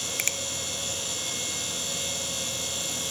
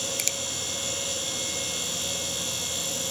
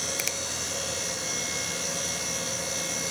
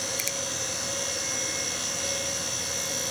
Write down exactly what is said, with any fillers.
(no speech)